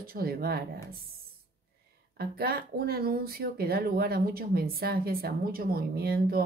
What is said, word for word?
ocho de varas. Acá un anuncio que da lugar a muchos mensajes, a mucho movimiento,